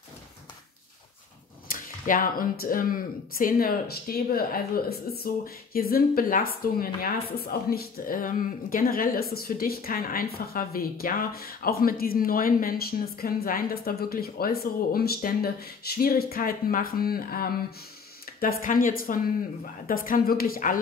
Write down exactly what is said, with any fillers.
Ja, und ähm, Zähne, Stäbe, also es ist so, hier sind Belastungen, ja, es ist auch nicht, ähm, generell ist es für dich kein einfacher Weg, ja, auch mit diesem neuen Menschen, es können sein, dass da wirklich äußere Umstände Schwierigkeiten machen, ähm, das kann jetzt von, das kann wirklich alles